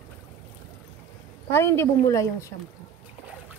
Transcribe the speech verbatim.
Para hindi bumula yung shampoo.